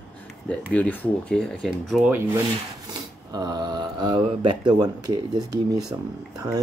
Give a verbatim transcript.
that beautiful. Okay, I can draw even uh, a better one. Okay, just give me some time.